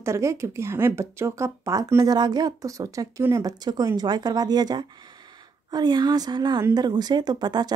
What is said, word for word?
उतर गए क्योंकि हमें बच्चों का पार्क नज़र आ गया। तो सोचा क्यों न बच्चों को एंजॉय करवा दिया जाए। और यहाँ साला अंदर घुसे तो पता चला